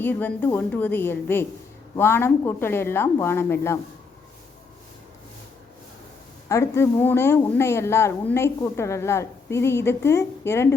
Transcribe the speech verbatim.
உயிர் வந்து ஒன்றுவது இயல்பே. வானம் கூட்டல் எல்லாம் வானமெல்லாம். அடுத்து மூணு உன்னை அல்லால். உன்னை கூட்டல் அல்லால். இது இதுக்கு இரண்டு